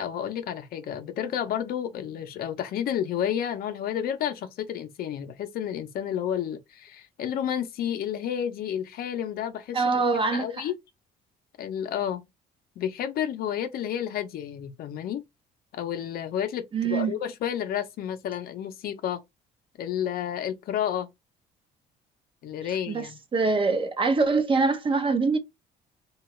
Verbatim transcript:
أو هاقول لِك على حاجة، بترجع برضه الش أو تحديدًا الهواية، نوع الهواية ده بيرجع لشخصية الإنسان، يعني باحس إن الإنسان اللي هو ال الرومانسي، الهادي، الحالم ده باحسه آه، بيحب عندِك حق. أوي ال آه، بيحب الهوايات اللي هي الهادية يعني فاهماني؟ أو الهوايات اللي بتبقى إمم. قريبة شوية للرسم مثلًا، الموسيقى، ال القراءة. القراية يعني. بس عايزة أقول لِك يعني أنا مثلًا واحدة من ضمن